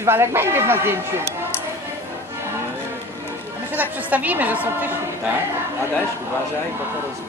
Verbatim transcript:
Walek, będzie na zdjęciu. My się tak przedstawimy, że są tysi. Tak? Adaś, uważaj, bo to roz...